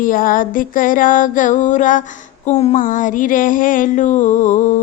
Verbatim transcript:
याद करा गौरा कुमारी रह लो।